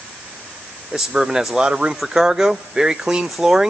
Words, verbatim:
This Suburban has a lot of room for cargo, very clean flooring.